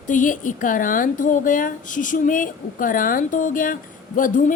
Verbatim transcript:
तो ये इकारांत हो गया, शिशु में उकारांत हो गया, वधु में